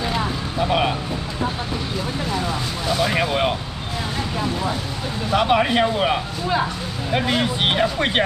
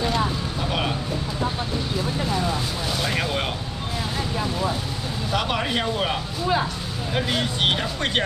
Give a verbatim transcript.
对啦。三百啦。三百你结婚证来了。三百你听无哟？哎呀，那听无啊。三百你听有无啦？有啦。那利是才八只。